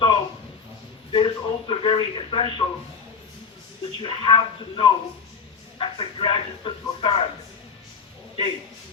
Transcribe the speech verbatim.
So it is also very essential that you have to know as a graduate physical therapist, okay,